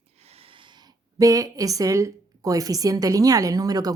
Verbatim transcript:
B es el coeficiente lineal, el número que